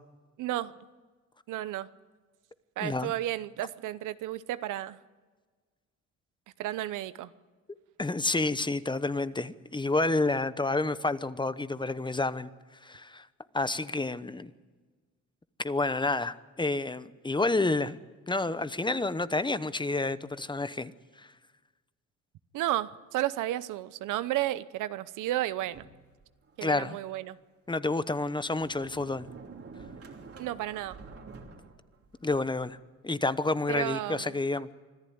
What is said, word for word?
No, no, no. Ah, estuvo Ya. bien. Entonces te entretuviste para esperando al médico. Sí, sí, totalmente. Igual eh, todavía me falta un poquito para que me llamen. Así que, mm, que bueno, nada. Eh, igual, no, al final no, no tenías mucha idea de tu personaje. No, solo sabía su, su nombre y que era conocido y bueno, que era Claro, muy bueno. no te gusta, mu- no sos mucho del fútbol. No, para nada. De una, de una. Y tampoco es muy Pero religiosa que digamos.